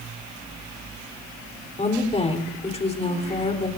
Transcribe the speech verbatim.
On the bank, which was now far above